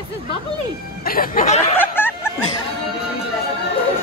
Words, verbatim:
This is bubbly.